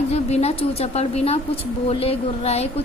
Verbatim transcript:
जो बिना चूचा पड़ बिना कुछ बोले गुर्राए कुछ